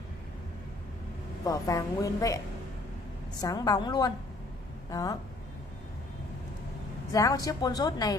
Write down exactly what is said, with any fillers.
Vỏ vàng nguyên vẹn, sáng bóng luôn. Đó. Giá của chiếc Peugeot này